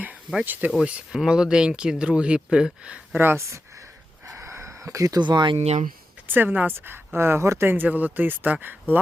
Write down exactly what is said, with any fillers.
Бачите, ось молоденький другий раз квітування. Це в нас гортензія волотиста